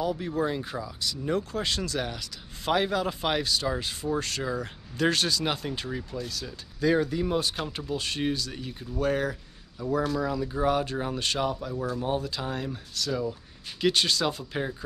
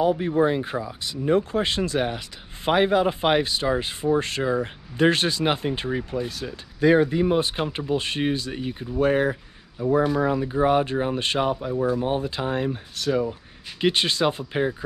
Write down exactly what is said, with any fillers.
I'll be wearing Crocs. No questions asked. Five out of five stars for sure. There's just nothing to replace it. They are the most comfortable shoes that you could wear. I wear them around the garage, around the shop. I wear them all the time. So get yourself a pair of Crocs.